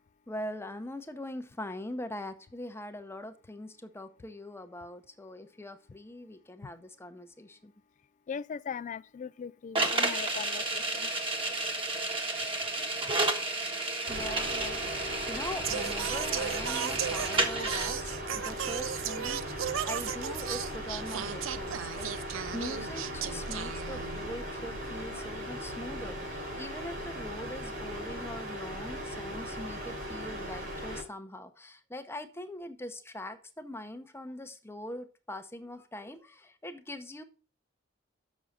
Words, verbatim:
Well, I'm also doing fine, but I actually had a lot of things to talk to you about. So if you are free, we can have this conversation. Yes, yes, I am absolutely free. We can have a conversation. Well, you know, whenever I am in my car or bus, the first thing I do is put on my headphones. Like, music just makes the whole trip feel so much smoother. Even if the road is boring or long, songs make it feel lighter somehow. Like, I think it distracts the mind from the slow passing of time. It gives you